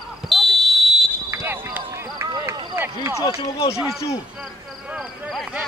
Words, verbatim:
Živiću, hoćemo gol, Živiću!